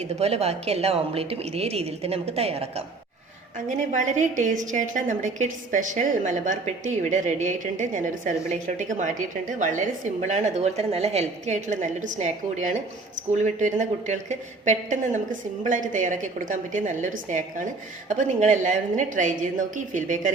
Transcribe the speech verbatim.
ഇതുപോലെ ബാക്കി എല്ലാ ഓംലെറ്റും ഇതേ രീതിയിൽ തന്നെ നമുക്ക് തയ്യാറാക്കാം. അങ്ങനെ വളരെ ടേസ്റ്റി ആയിട്ടുള്ള നമ്മുടെ കിഡ്സ് സ്പെഷ്യൽ മലബാർ പെട്ടി ഇവിടെ റെഡി ആയിട്ടുണ്ട്. ഞാനൊരു സെർവ് പ്ലേറ്റിലോട്ടേക്ക് മാറ്റിയിട്ടുണ്ട്. വളരെ സിമ്പിളാണ്, അതുപോലെ തന്നെ നല്ല ഹെൽത്തി ആയിട്ടുള്ള നല്ലൊരു സ്നാക്ക് കൂടിയാണ്. സ്കൂൾ വിട്ട് വരുന്ന കുട്ടികൾക്ക് പെട്ടെന്ന് നമുക്ക് സിമ്പിളായിട്ട് തയ്യാറാക്കി കൊടുക്കാൻ പറ്റിയ നല്ലൊരു സ്നാക്കാണ്. അപ്പോൾ നിങ്ങളെല്ലാവരും തന്നെ ട്രൈ ചെയ്ത് നോക്കി. ഫീൽബേക്കറി